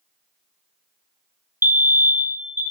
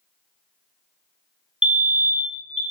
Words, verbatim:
(no speech)